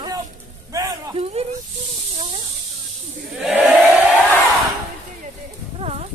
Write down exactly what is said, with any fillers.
merah.